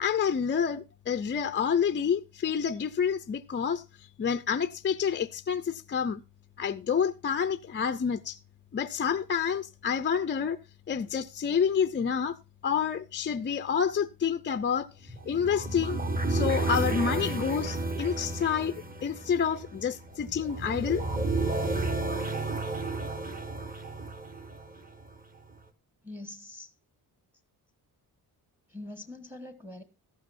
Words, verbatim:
And I learned uh, re- already feel the difference because when unexpected expenses come, I don't panic as much. But sometimes I wonder if just saving is enough or should we also think about investing so our money goes inside instead of just sitting idle. Yes, investments are like very